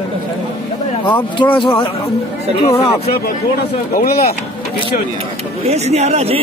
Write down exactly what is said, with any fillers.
आप थोड़ा सा थोड़ा सा पीछे हो नहीं आ रहा जी।